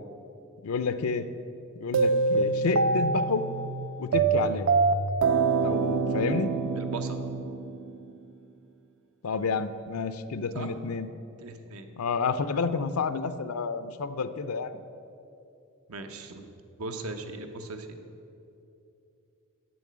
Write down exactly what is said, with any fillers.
يقول لك ايه؟ يقول لك شيء تذبحه وتبكي عليه، او فاهمني؟ البصل. طب يا عم ماشي كده اتنين صح؟ اتنين. اتنين. اه خلي بالك انا هصعب الاسئله، مش هفضل كده يعني. ماشي. بص يا شيء بص يا سيدي